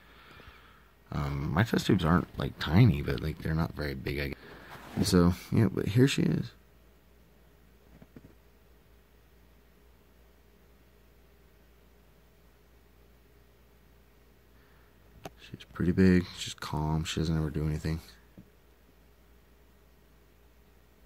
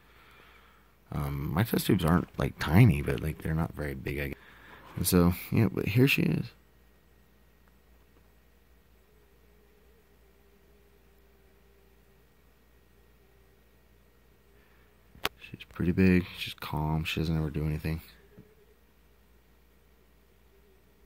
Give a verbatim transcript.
Um, my test tubes aren't, like, tiny, but, like, they're not very big, I guess. And so, yeah, but here she is. She's pretty big. She's calm. She doesn't ever do anything.